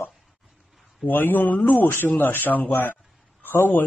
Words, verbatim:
我用陆生的伤官和我